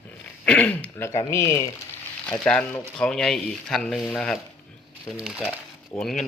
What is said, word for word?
แล้วก็มีอาจารย์นุกเขาใหญ่อีกท่านหนึ่งนะครับเพิ่นก็โอนเงิน